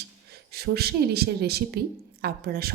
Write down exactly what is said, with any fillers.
সর্ষে ইলিশের রেসিপি আপনারা